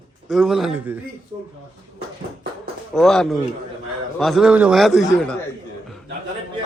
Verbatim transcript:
তুমি বলা নিতে ও আনু মাসুমে বুঝো মায়া তুই সেটা